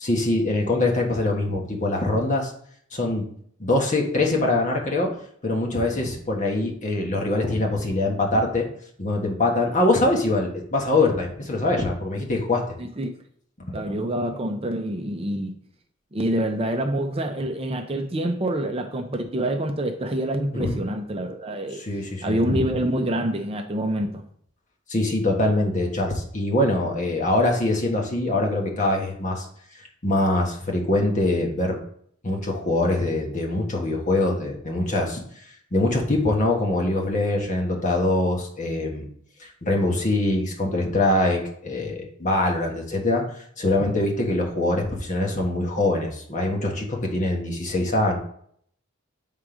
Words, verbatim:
Sí, sí, en el Counter-Strike pasa lo mismo. Tipo, las rondas son doce trece para ganar, creo, pero muchas veces por ahí eh, los rivales tienen la posibilidad de empatarte. Y cuando te empatan. Ah, vos sabés igual, vas a overtime. Eso lo sabés ya, porque me dijiste que jugaste. Sí, sí. Claro, yo jugaba Counter y, y, y de verdad era muy. O sea, el- en aquel tiempo la competitividad de Counter-Strike era Ujú. impresionante, la verdad. eh, Sí, sí, sí. Había un nivel muy grande en aquel momento. Sí, sí, totalmente, Charles. Y bueno, eh, ahora sigue siendo así, ahora creo que cada vez es más, más frecuente ver muchos jugadores de, de muchos videojuegos, de, de muchas, de muchos tipos, ¿no? Como League of Legends, Dota dos, eh, Rainbow Six, Counter-Strike, eh, Valorant, etcétera. Seguramente viste que los jugadores profesionales son muy jóvenes. Hay muchos chicos que tienen dieciséis años.